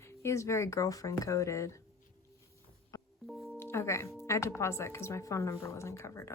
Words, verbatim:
He is very girlfriend coded. Okay, I had to pause that because my phone number wasn't covered